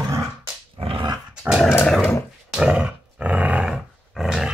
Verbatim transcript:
(no speech)